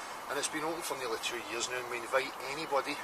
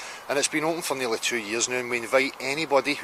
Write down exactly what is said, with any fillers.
and it's been open for nearly two years now, and we invite anybody